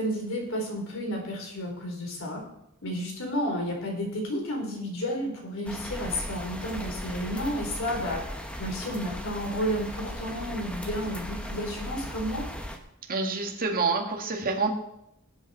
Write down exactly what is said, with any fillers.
idées passent un peu inaperçues à cause de ça. Mais justement, il n'y a pas des techniques individuelles pour réussir à se faire entendre de ses réunions. Et ça, bah, même si on n'a pas un rôle important, on a besoin de beaucoup d'assurance comme moi. Justement, hein, pour se faire